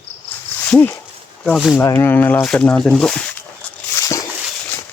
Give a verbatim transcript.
Grabe layo nang nalakad natin bro.